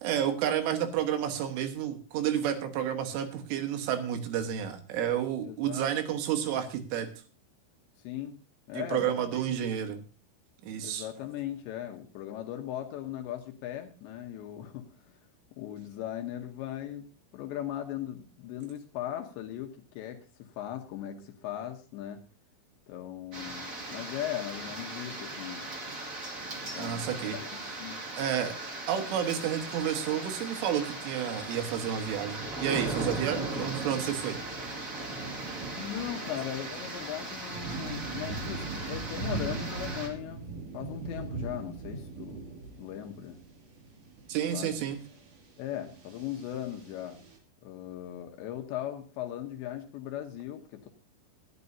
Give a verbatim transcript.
É, o cara é mais da programação mesmo. Quando ele vai para programação é porque ele não sabe muito desenhar. É o, o design é como se fosse o arquiteto. Sim. E é, o programador o engenheiro. Isso. Exatamente, é. O programador bota o negócio de pé, né? E o, o designer vai programar dentro, dentro do espaço ali o que quer que se faz, como é que se faz, né? Então, mas é, mais ou menos isso, assim. Ah, isso aqui. É. A última vez que a gente conversou, você me falou que tinha, ia fazer uma viagem. E aí, fez a viagem? Pra onde você foi? Não, cara, eu, na verdade, não, não fiz. Eu tô morando na Alemanha faz um tempo já, não sei se tu, se tu lembra. Sim, faz, sim, sim. É, faz alguns anos já. Uh, eu tava falando de viagem pro Brasil, porque tô